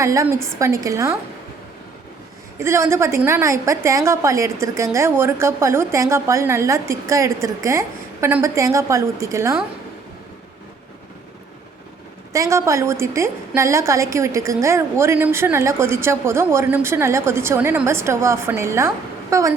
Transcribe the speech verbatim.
நல்லா மிக்ஸ் பண்ணிக்கலாம். இதில் வந்து பார்த்திங்கன்னா நான் இப்போ தேங்காய் பால் எடுத்துருக்கேங்க. ஒரு கப் அளவு தேங்காய் பால் நல்லா திக்காக எடுத்துருக்கேன். இப்போ நம்ம தேங்காய் பால் ஊற்றிக்கலாம். தேங்காய் பால் ஊற்றிட்டு நல்லா கலக்கி விட்டுக்குங்க. ஒரு நிமிஷம் நல்லா கொதிச்சா போதும். ஒரு நிமிஷம் நல்லா கொதித்த உடனே நம்ம ஸ்டவ் ஆஃப் பண்ணிடலாம். இப்போ வந்து